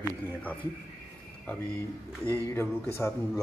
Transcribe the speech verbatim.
भी की हैं काफ़ी। अभी ए ई डब्ल्यू के साथ